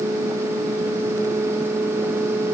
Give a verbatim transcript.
(no speech)